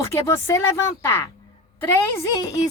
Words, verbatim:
Porque você levantar três e